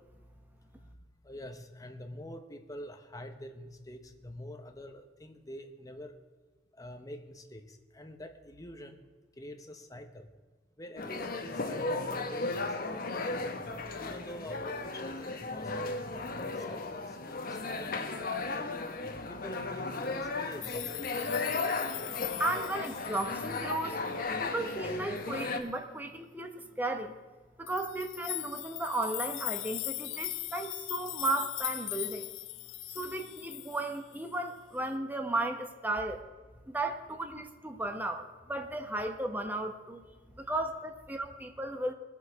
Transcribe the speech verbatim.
Uh, yes, and the more people hide their mistakes, the more other think they never uh, make mistakes, and that illusion creates a cycle where everyone feels safe in their own mind, even though our future is possible. Mistakes are natural. People uh, stay perfectly perfect. And when exhaustion grows, people feel like quitting, but quitting feels scary because they fear losing the online identity they spend so much time building. So they keep going even when their mind is tired. That too leads to burnout, but they hide the burnout too because they fear people will